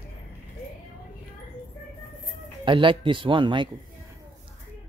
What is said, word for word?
I like this one, Michael.